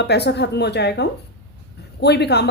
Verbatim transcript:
पैसा खत्म हो जाएगा, कोई भी काम